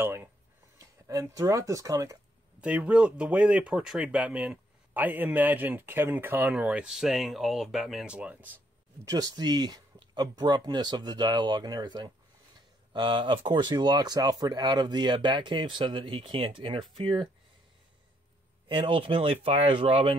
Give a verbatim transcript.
compelling. And throughout this comic, they real the way they portrayed Batman, I imagined Kevin Conroy saying all of Batman's lines. Just the abruptness of the dialogue and everything. Uh, of course, he locks Alfred out of the uh, Batcave so that he can't interfere. And ultimately fires Robin